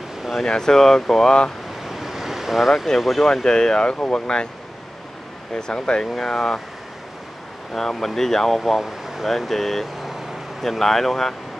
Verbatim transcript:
Nhà xưa của rất nhiều cô chú anh chị ở khu vực này, thì sẵn tiện mình đi dạo một vòng để anh chị nhìn lại luôn ha.